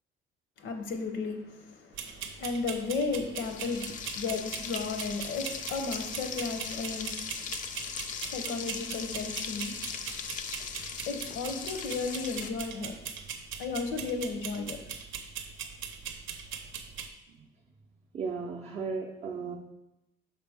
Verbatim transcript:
Absolutely. And the way Capel gets drawn in is a masterclass in psychological tension. It also really enjoy her. I also really enjoyed it. Yeah, her uh,